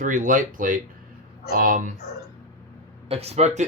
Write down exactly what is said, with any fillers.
three light plate. Um, expect it